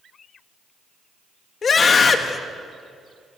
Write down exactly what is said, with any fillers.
(no speech)